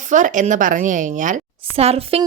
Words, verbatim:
surfer എന്ന് പറഞ്ഞു കഴിഞ്ഞാൽ സർഫിംഗ്